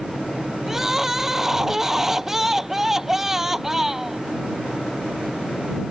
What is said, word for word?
(no speech)